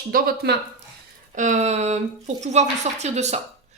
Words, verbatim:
dans votre main euh, pour pouvoir vous sortir de ça.